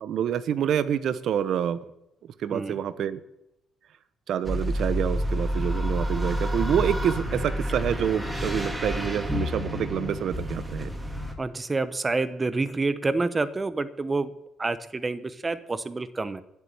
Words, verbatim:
हम लोग ऐसे ही मुड़े अभी जस्ट और अ, उसके बाद से हुँ। वहाँ पे चादर-वादर बिछाया गया, उसके बाद से जो भी हमने वहाँ पे एन्जॉय किया। तो वो एक किस ऐसा किस्सा है जो कभी लगता है कि मुझे हमेशा बहुत एक लंबे समय तक याद रहेगा। और जिसे आप शायद रिक्रिएट करना चाहते हो बट वो आज के टाइम पे शायद पॉसिबल कम है।